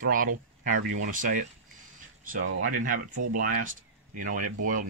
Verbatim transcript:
throttle, however you want to say it. So I didn't have it full blast, you know, and it boiled